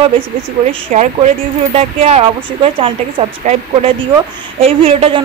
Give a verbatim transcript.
বেশি বেশি করে শেয়ার করে দিও ভিডিওটাকে, আর অবশ্যই করে চ্যানেলটাকে সাবস্ক্রাইব করে দিও এই ভিডিওটা।